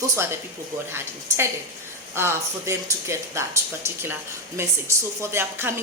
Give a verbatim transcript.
those were the people God had intended uh, for them to get that particular message. So for the upcoming